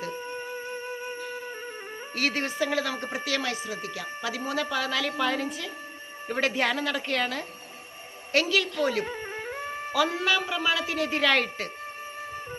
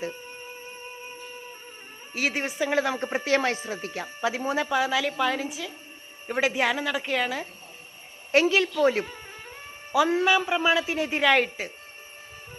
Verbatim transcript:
പത്ത് ഈ ദിവസങ്ങൾ നമുക്ക് പ്രത്യേകമായി ശ്രദ്ധിക്കാം. പതിമൂന്ന് പതിനാല് പതിനഞ്ച് ഇവിടെ ധ്യാനം നടക്കുകയാണ്. എങ്കിൽ പോലും ഒന്നാം പ്രമാണത്തിനെതിരായിട്ട്